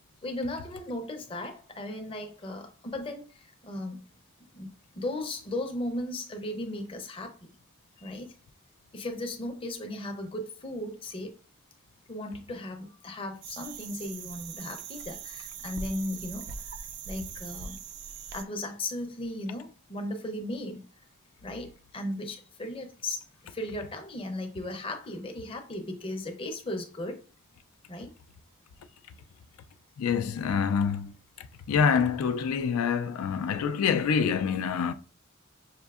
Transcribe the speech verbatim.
We do not even notice that. I mean, like, uh, but then um, those those moments really make us happy, right? If you have just noticed when you have a good food, say you wanted to have have something, say you wanted to have pizza, and then you know, like uh, that was absolutely you know wonderfully made, right? And which filled your filled your tummy, and like you were happy, very happy because the taste was good, right? Yes, uh, yeah, I totally have. Uh, I totally agree. I mean, uh,